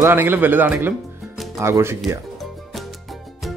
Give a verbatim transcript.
അതാണെങ്കിലും വലുതാണെങ്കിലും ആഘോഷിക്കുക.